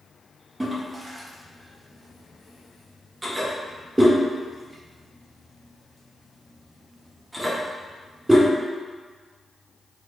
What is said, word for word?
(no speech)